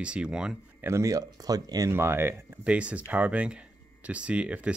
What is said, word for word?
C one. And let me plug in my Base's power bank to see if this